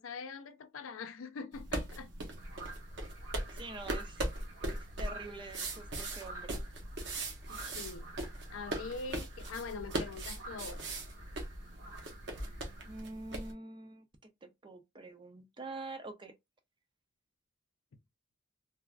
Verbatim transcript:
sabe dónde está parada. Sí, no, es terrible eso, este hombre. Sí. A ver, ah, bueno, me preguntas tú ahora. Mm, ¿Qué te puedo preguntar? Ok.